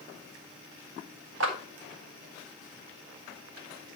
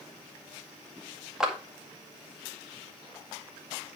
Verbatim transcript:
(no speech)